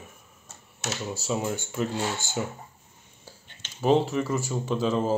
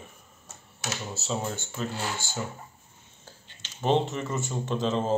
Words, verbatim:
Вот оно самое спрыгнуло, все. Болт выкрутил, подорвал.